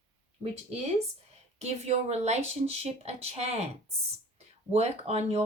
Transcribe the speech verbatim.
which is give your relationship a chance. Work on your